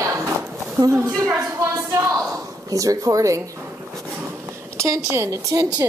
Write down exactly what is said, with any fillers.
Two birds with one stone. He's recording. Attention, attention.